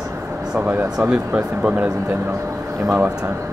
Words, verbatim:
stuff like that. So I lived both in Bow Meadows and Dandenong in my lifetime.